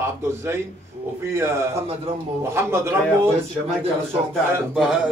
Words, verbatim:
عبد الزين وفي محمد رمو محمد رمو